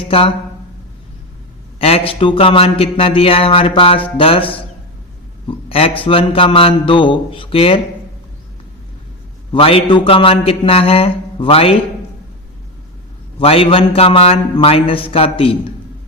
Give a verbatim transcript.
का x to का मान कितना दिया है हमारे पास दस, एक्स वन का मान दो स्क्वायर, वाई टू का मान कितना है वाई, वाई वन का मान माइनस का तीन।